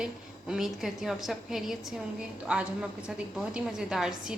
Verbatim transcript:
उम्मीद करती हूँ आप सब खैरियत से होंगे। तो आज हम आपके साथ एक बहुत ही मज़ेदार सी